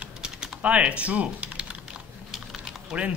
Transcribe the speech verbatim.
빨, 주, 오렌지